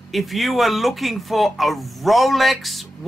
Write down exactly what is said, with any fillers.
If you were looking for a Rolex